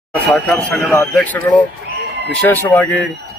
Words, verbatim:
ಸಹಕಾರ ಸಂಘದ ಅಧ್ಯಕ್ಷಗಳು, ವಿಶೇಷವಾಗಿ